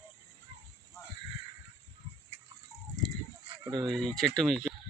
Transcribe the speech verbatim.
ఇప్పుడు ఈ చెట్టు మీకు